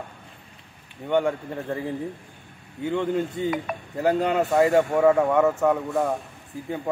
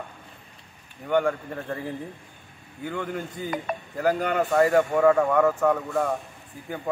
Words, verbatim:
నివాళులర్పించడం జరిగింది. ఈ రోజు నుంచి తెలంగాణ సాయుధ పోరాట వారోత్సవాలు కూడా సిపిఎం